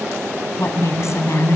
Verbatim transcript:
What makes a man